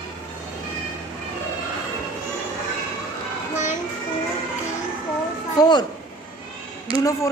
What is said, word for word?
One, two, three, four, five. Four. Do you know four?